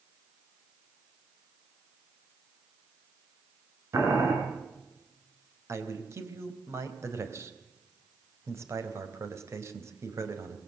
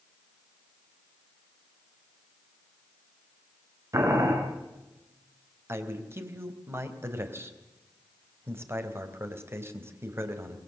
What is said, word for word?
I will give you my address. In spite of our protestations, he wrote it on